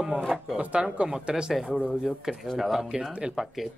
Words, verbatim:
como, costaron como trece euros, yo creo, el paquete, el paquete.